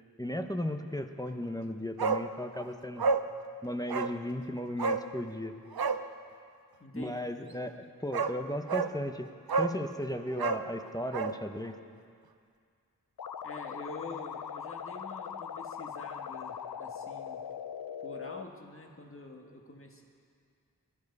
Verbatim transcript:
E nem é todo mundo que responde no mesmo dia também, então acaba sendo uma média de vinte movimentos por dia. Entendi. Mas, é, pô, eu gosto bastante. Não sei se você já viu a, a história do xadrez. É, eu, eu já dei uma, uma pesquisada, assim, por alto, né, quando eu comecei.